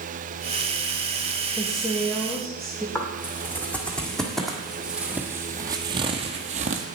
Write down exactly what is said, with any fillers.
The sails.